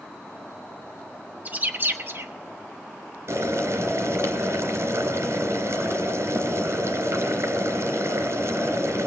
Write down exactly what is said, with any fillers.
(no speech)